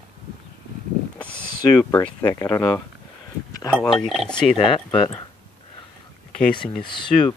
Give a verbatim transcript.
super thick. I don't know how well you can see that, but the casing is super